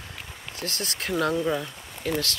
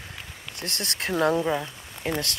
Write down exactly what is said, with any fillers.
This is Canungra in Australia.